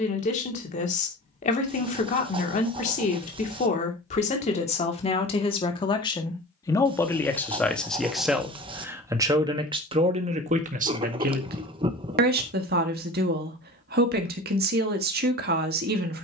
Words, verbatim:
In addition to this, everything forgotten or unperceived before presented itself now to his recollection. In all bodily exercises he excelled, and showed an extraordinary quickness and agility. He cherished the thought of the duel, hoping to conceal its true cause even from